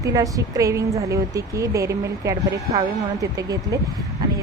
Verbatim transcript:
तिला अशी क्रेविंग झाली होती की डेअरी मिल्क कॅडबरी खावी म्हणून तिथे घेतले आणि